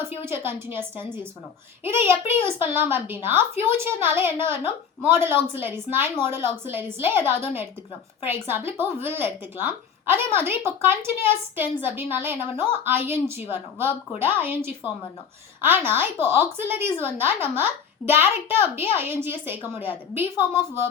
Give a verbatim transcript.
Future continuous tense use பண்ணுவோம். இதை எப்படி யூஸ் பண்ணலாம் அப்படின்னா, ஃபியூச்சர்னால என்ன வரணும், மாடல் ஆக்சிலரிஸ், நைன் மாடல் ஆக்சிலரிஸ்ல ஏதாவது ஒன்று எடுத்துக்கிறோம். ஃபார் எக்ஸாம்பிள் இப்போ வில் எடுத்துக்கலாம். அதே மாதிரி இப்போ கண்டினியூஸ் டென்ஸ் அப்படின்னால என்ன வரணும், ஐஎன்ஜி வரணும், வெர்ப் கூட ஐஎன்ஜி ஃபார்ம் வரணும். ஆனால் இப்போ ஆக்சிலரிஸ் வந்தால் நம்ம டைரக்டாக அப்படியே ஐஎன்ஜியை சேர்க்க முடியாது. B form of verb